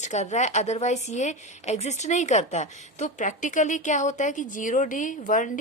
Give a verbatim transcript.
कर रहा है, अदरवाइज ये एग्जिस्ट नहीं करता है। तो प्रैक्टिकली क्या होता है कि जीरो डी वन